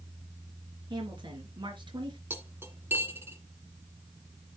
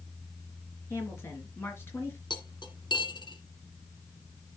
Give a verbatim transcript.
Hamilton, March twenty-fifth.